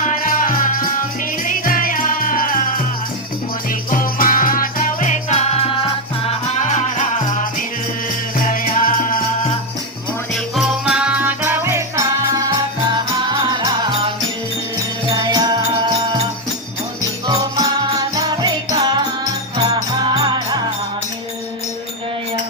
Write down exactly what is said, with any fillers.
(no speech)